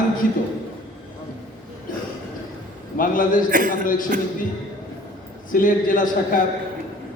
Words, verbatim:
কাঙ্ক্ষিত বাংলাদেশ শ্রমিক সিলেট জেলা শাখার